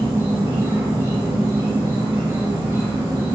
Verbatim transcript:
(no speech)